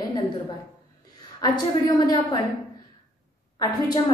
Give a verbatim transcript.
नंदुरबार. आजच्या व्हिडिओमध्ये आपण आठवीच्या